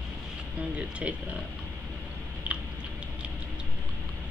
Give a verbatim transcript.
I'm gonna take that.